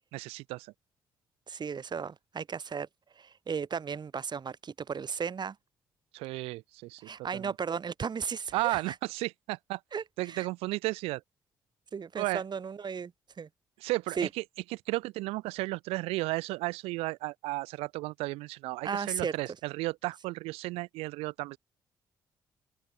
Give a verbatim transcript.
necesito hacer. Sí, eso hay que hacer. Eh, también Paseo Marquito por el Sena. Sí, sí, sí, Ay, no, totalmente. perdón, el Támesis. Ah, no, sí, te, te confundiste de ciudad. Sí, Bueno, pensando en uno y... Sí, sí, pero es sí. que, es que creo que tenemos que hacer los tres ríos, a eso, a eso iba a- a- hace rato cuando te había mencionado. Hay que Ah, hacer los cierto. tres, el río Tajo, el río Sena y el río Támesis.